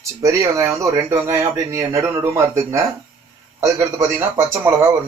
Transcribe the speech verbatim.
பெரிய வெங்காயம் வந்து ஒரு ரெண்டு வெங்காயம் அப்படியே நடு நடுவமாக எடுத்துக்கங்க. அதுக்கடுத்து பார்த்தீங்கன்னா பச்சை மிளகா ஒரு